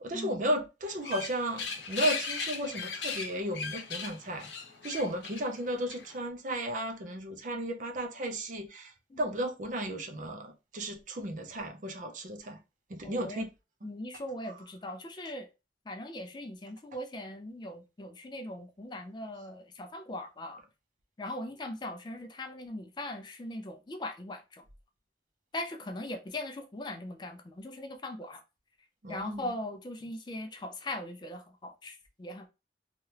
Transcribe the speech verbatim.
但是我没有，但是我好像没有听说过什么特别有名的湖南菜。就是我们平常听到都是川菜啊，可能鲁菜那些八大菜系，但我不知道湖南有什么就是出名的菜或是好吃的菜。你你有推？你一说我也不知道，就是反正也是以前出国前有有去那种湖南的小饭馆嘛，然后我印象比较深是他们那个米饭是那种一碗一碗蒸，但是可能也不见得是湖南这么干，可能就是那个饭馆，然后就是一些炒菜，我就觉得很好吃，也很